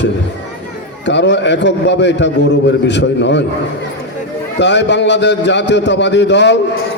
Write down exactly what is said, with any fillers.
কারো এককভাবে এটা গৌরবের বিষয় নয়। তাই বাংলাদেশ জাতীয়তাবাদী দল